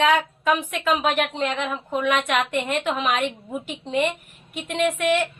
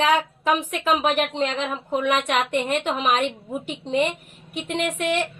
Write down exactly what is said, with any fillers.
कम से कम बजट में अगर हम खोलना चाहते हैं तो हमारी बुटीक में कितने से